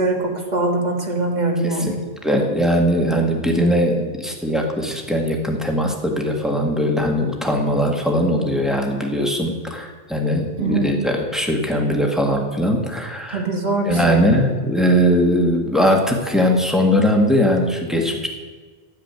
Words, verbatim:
Sigara kokusu aldım, hatırlamıyorum yani. Kesinlikle. Yani hani birine işte yaklaşırken yakın temasta bile falan böyle hani utanmalar falan oluyor yani biliyorsun. Hani Evet. biriyle öpüşürken bile falan filan. Tabii zor bir şey. Yani e, artık yani son dönemde yani şu geçmiş